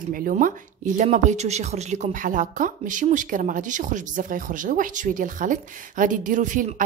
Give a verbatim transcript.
المعلومه الا ما بغيتوش يخرج لكم بحال هكا ماشي مشكل، ما غاديش يخرج بزاف، غيخرج غير واحد شويه ديال الخليط. غادي ديروا فيه